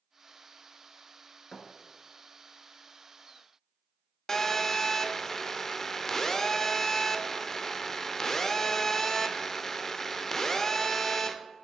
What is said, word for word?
(no speech)